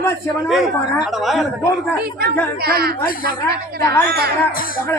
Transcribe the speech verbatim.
சிவனான போறேன் கோபுக்கு